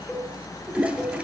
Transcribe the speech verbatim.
(no speech)